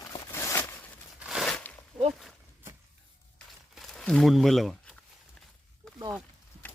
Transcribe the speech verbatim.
โอ้มุนมือเลยวะดอก